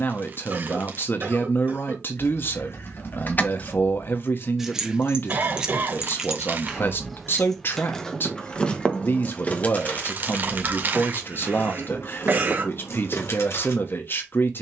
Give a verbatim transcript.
Now it turned out that he had no right to do so, and therefore everything that reminded him of this was unpleasant. So trapped. These were the words accompanied with boisterous laughter, with which Peter Gerasimovich greeted